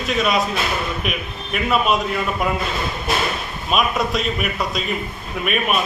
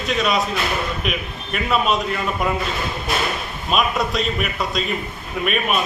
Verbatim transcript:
விருச்சிக ராசி நண்பர்களுக்கு என்ன மாதிரியான பலன்களை கொடுக்க போகுது, மாற்றத்தையும் ஏற்றத்தையும் மே மாதம்